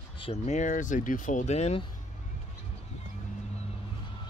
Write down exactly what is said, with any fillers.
Some mirrors, they do fold in.